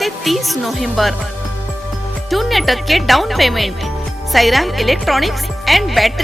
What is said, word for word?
ते तीस नोव्हेंबर. शून्य टक्के down payment. Sairam electronics and battery